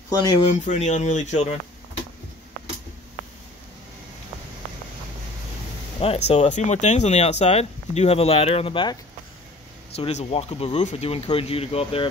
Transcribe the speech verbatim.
Plenty of room for any unruly children. Alright, so a few more things on the outside. You do have a ladder on the back, so it is a walkable roof. I do encourage you to go up there